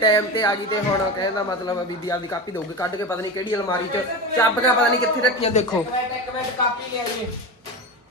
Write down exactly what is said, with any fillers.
time ते आ गई ते हुण कहंदा मतलब बीबी आपदी कापी दोगे कढ के पता नहीं किहड़ी अलमारी च चाबियां पता नहीं कित्थे रखियां देखो